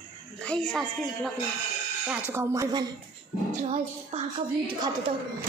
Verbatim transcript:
Guys आज के blog में मैं आ चुका हूँ मलबन। चलो आज बाहर का व्यू दिखा देता हूँ।